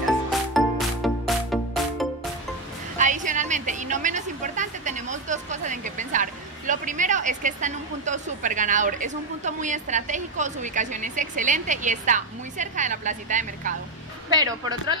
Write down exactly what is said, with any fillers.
Adicionalmente, y no menos importante, tenemos dos cosas en que pensar. Lo primero es que está en un punto súper ganador, es un punto muy estratégico, su ubicación es excelente y está muy cerca de la placita de mercado. Pero por otro